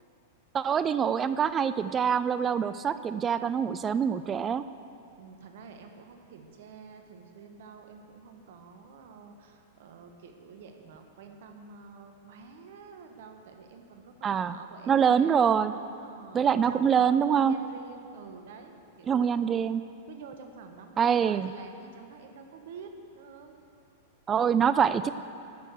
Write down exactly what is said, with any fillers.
Tối đi ngủ em có hay kiểm tra không? Lâu lâu đột xuất kiểm tra coi nó ngủ sớm hay ngủ trễ. Ừ, thật ra là em cũng không kiểm tra thường xuyên đâu, em cũng không có ờ, ờ, kiểu dạng ờ, quan tâm ờ, quá đâu, tại vì em còn có con À, nhỏ của nó em lớn mà. rồi. Ờ, Với lại nó cũng lớn đúng không không? gian riêng, ừ đấy, kiểu Không gian riêng. cứ vô trong phòng nó, nó Ê, làm gì trong đó em đâu có biết nữa. ôi nói vậy chứ